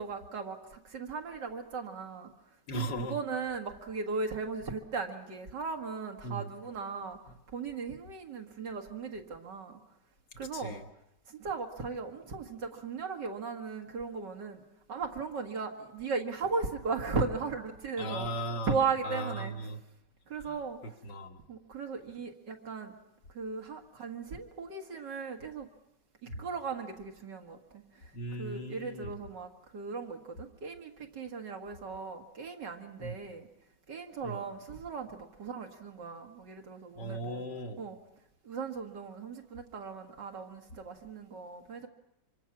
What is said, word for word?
너가 아까 막 작심삼일이라고 했잖아. 그거는 막 그게 너의 잘못이 절대 아닌 게 사람은 다 음. 누구나 본인이 흥미 있는 분야가 정해져 있잖아. 그래서 그치. 진짜 막 자기가 엄청 진짜 강렬하게 원하는 그런 거면은 아마 그런 건 네가 네가 이미 하고 있을 거야. 그거는 하루 루틴에서 아, 좋아하기 아, 때문에. 그래서 그렇구나. 어, 그래서 이 약간 그 하, 관심, 호기심을 계속 이끌어가는 게 되게 중요한 것 같아. 음. 그 예를 들어서 막 그런 거 있거든. 게이미피케이션이라고 해서 게임이 아닌데 게임처럼 스스로한테 막 보상을 주는 거야. 막 예를 들어서 오늘 어, 유산소 운동을 삼십 분 했다 그러면 아 나 오늘 진짜 맛있는 거 편의점